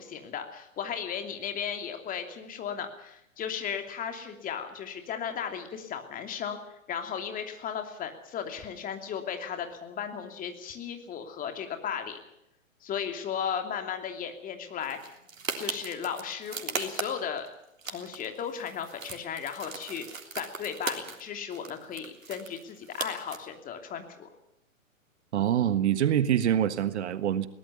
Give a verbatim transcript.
行的，我还以为你那边也会听说呢。就是他是讲，就是加拿大的一个小男生，然后因为穿了粉色的衬衫，就被他的同班同学欺负和这个霸凌，所以说慢慢的演变出来，就是老师鼓励所有的同学都穿上粉衬衫，然后去反对霸凌，支持我们可以根据自己的爱好选择穿着。哦，你这么一提醒，我想起来，我们